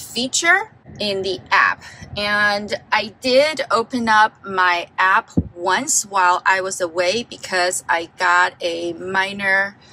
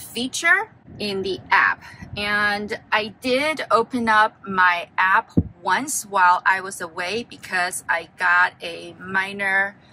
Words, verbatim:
feature in the app. And I did open up my app once while I was away because I got a minor